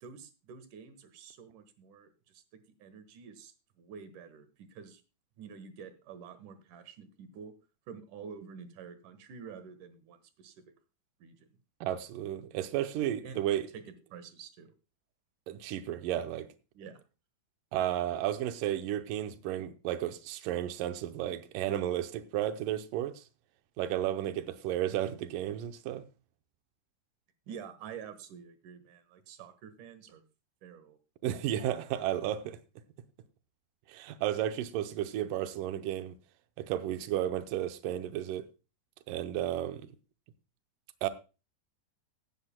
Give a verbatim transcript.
those those games are so much more just like the energy is way better because you know you get a lot more passionate people from all over an entire country rather than one specific region. Absolutely. Especially the And way ticket prices too. cheaper. Yeah, like Yeah. uh I was gonna say Europeans bring like a strange sense of like animalistic pride to their sports. Like I love when they get the flares out at the games and stuff. Yeah, I absolutely agree, man. Like soccer fans are feral. Yeah, I love it. I was actually supposed to go see a Barcelona game a couple weeks ago. I went to Spain to visit, and um,